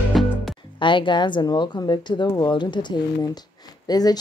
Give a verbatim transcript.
Hi guys, and welcome back to the World Entertainment. There's a